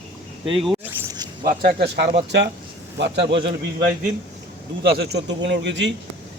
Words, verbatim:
এই বাচ্চা একটা সার বাচ্চা, বাচ্চার বয়স হলো বিশ বাইশ দিন, দুধ আছে চোদ্দো পনেরো কেজি।